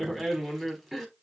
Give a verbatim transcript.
Edwin